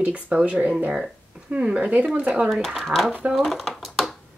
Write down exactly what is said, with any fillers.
exposure in there. Hmm, are they the ones I already have though?